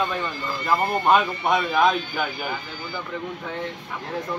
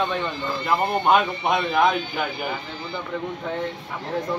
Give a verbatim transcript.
Llamamos más, compadre. Ay, ay, ay. La segunda pregunta es,